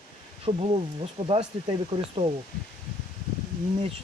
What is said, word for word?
щоб було в господарстві, та й використовував. Не,